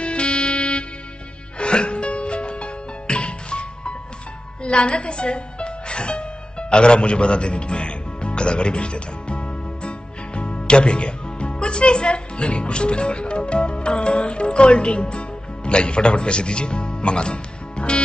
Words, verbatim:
लानत है सर। अगर आप मुझे बता देते तो मैं गदागड़ी भेज देता। क्या पिएंगे आप? कुछ नहीं सर। नहीं नहीं कुछ तो पीना पड़ेगा। कोल्ड ड्रिंक लाइए, फटाफट पैसे दीजिए, मंगाता हूँ।